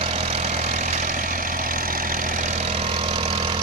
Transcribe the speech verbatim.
(no speech)